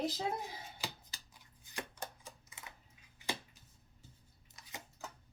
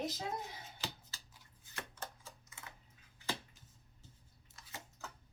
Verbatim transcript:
Station.